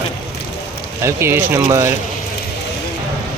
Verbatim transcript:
हलकी वीस नंबर